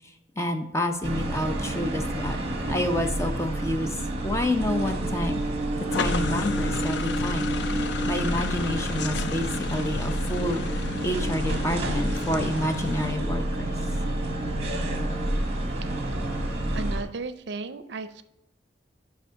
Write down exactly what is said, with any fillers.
and passing it out through the slot. I was so confused. Why no one time the tiny numbers every time? My imagination was basically a full H R department for imaginary workers. Another thing I